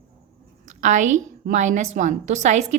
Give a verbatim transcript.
आई minus one. तो size की